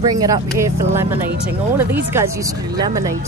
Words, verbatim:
Bring it up here for laminating. All of these guys used to do laminating.